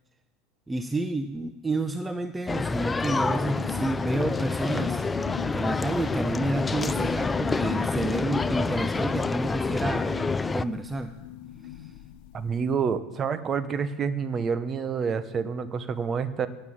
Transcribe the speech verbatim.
Y sí, y no solamente eso, sino que yo a veces sí veo personas en la calle que a mí me da curiosidad y se ven interesantes y uno quisiera conversar. Amigo, ¿sabes cuál crees que es mi mayor miedo de hacer una cosa como esta?